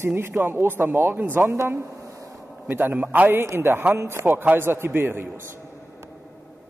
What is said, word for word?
sie nicht nur am Ostermorgen, sondern mit einem Ei in der Hand vor Kaiser Tiberius.